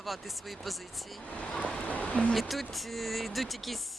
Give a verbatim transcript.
давати свої позиції. Mm-hmm. І тут йдуть якісь